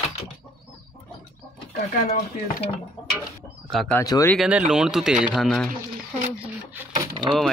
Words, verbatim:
काका नमक तेज खाना। काका चोरी कहते लून तू तेज खाना है। ओ